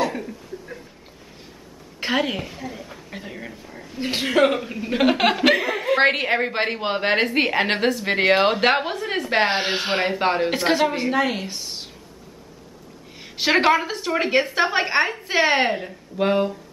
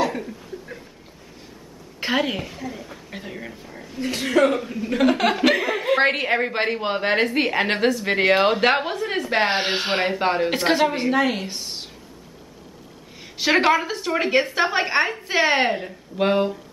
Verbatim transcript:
Cut it. Cut it. I thought you were gonna fart. No, no. Alrighty, everybody. Well, that is the end of this video. That wasn't as bad as what I thought it was. It's because I was nice. Should have gone to the store to get stuff like I did. Well.